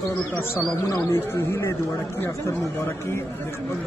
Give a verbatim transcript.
تاسو سلامونه امید کوم هیله د ورکی اختر مبارکي